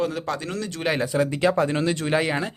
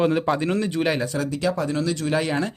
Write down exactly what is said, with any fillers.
പോകുന്നത് പതിനൊന്ന് ജൂലൈ അല്ല, ശ്രദ്ധിക്കുക പതിനൊന്ന് ജൂലൈ ആണ്